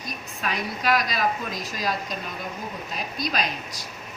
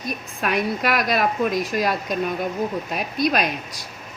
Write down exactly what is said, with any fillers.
कि साइन का अगर आपको रेशो याद करना होगा वो होता है पी बाई एच।